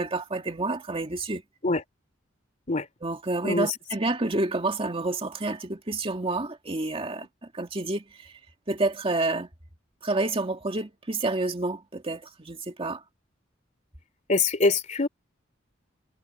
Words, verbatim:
parfois des mois à travailler dessus. Ouais. Ouais. Donc heu, oui, Ouais, non, ouais, c'est c'est très sûr. bien que je commence à me recentrer un petit peu plus sur moi et heu, comme tu dis, peut-être, heu, travailler sur mon projet plus sérieusement, peut-être, je ne sais pas. Est-ce est-ce que